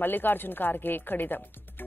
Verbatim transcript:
மல்லிகார்ஜுன் கார்கே கடிதம்.